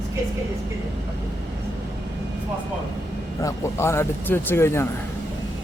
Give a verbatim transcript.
ഖുർആൻ അടുത്ത് വെച്ച് കഴിഞ്ഞാണ്